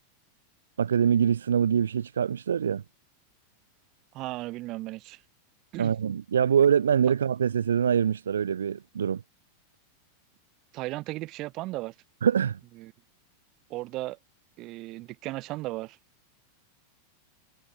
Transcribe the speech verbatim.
Akademi giriş sınavı diye bir şey çıkartmışlar ya. Ha onu bilmiyorum ben hiç. Aynen. Ya bu öğretmenleri K P S S'den ayırmışlar, öyle bir durum. Tayland'a gidip şey yapan da var. Ee, Orada e, dükkan açan da var.